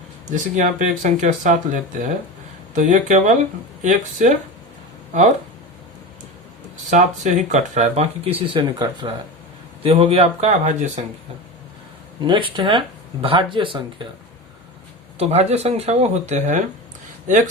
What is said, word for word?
जैसे कि यहाँ पे एक संख्या सात लेते हैं तो ये केवल एक से और सात से ही कट रहा है, बाकी किसी से नहीं कट रहा है। तो ये हो गया आपका अभाज्य संख्या। नेक्स्ट है भाज्य संख्या। तो भाज्य संख्या वो होते हैं एक